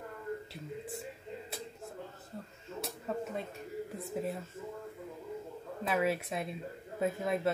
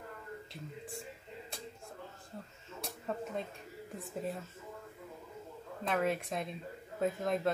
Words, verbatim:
two minutes. So, so hope you like this video. Not very exciting, but if you like